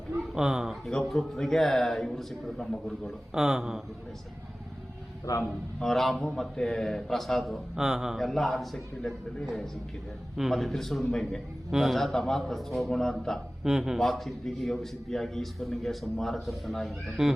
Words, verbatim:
ಈಗ ಅಪರೂಪದಿಗೆ ಇವರು ಸಿಕ್ಕರು ನಮ್ಮ ಗುರುಗಳು. ರಾಮು ರಾಮು ಮತ್ತೆ ಪ್ರಸಾದ್ ಎಲ್ಲ ಆದಿಶಕ್ತಿ ಲೆಕ್ಕದಲ್ಲಿ ಸಿಕ್ಕಿದೆ. ಮತ್ತೆ ತ್ರಿಶೂಲದ ಮಹಿಮೆ ಪ್ರಜಾ ತಮ ತತ್ವಗುಣ ಅಂತ ವಾಕ್ ಸಿದ್ಧಿಗೆ ಯೋಗ ಸಿದ್ಧಿಯಾಗಿ ಈಶ್ವರನಿಗೆ ಸಂಹಾರಕರ್ತನಾಗಿರ್ತಾನೆ.